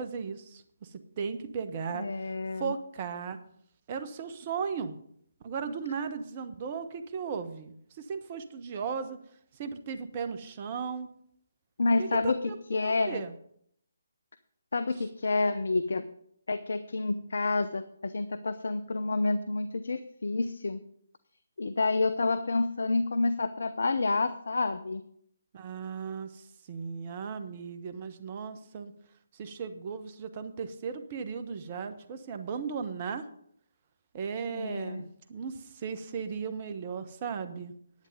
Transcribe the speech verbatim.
fazer isso. Você tem que pegar, é... focar. Era o seu sonho. Agora, do nada, desandou. O que que houve? Você sempre foi estudiosa, sempre teve o pé no chão. Mas que sabe que tá o que que é? Sabe o que que é, amiga? É que aqui em casa a gente está passando por um momento muito difícil. E daí eu estava pensando em começar a trabalhar, sabe? Ah, sim. Ah, amiga, mas nossa, você chegou, você já está no terceiro período já. Tipo assim, abandonar é, É. não sei se seria o melhor, sabe?